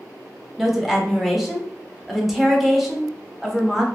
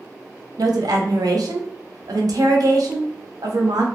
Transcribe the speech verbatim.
Notes of admiration, of interrogation, of remark